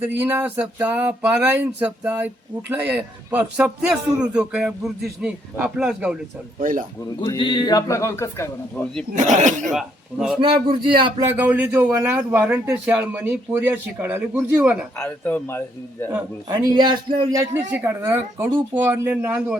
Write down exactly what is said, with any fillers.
त्रिना सप्ताह पारायण सप्ताह कुठला सप्ताह सुरू जो काय गुरुजींनी आपलाच गावले चालू पहिला गुरुजी आपला गाव कस काय गुरुजी कृष्णा गुरुजी आपला गावले जो वनात वारंटे शाळमणी पोरिया शिकाडाले गुरुजी वना आणि यासले यासले शिकाडा कडू पोरले नांद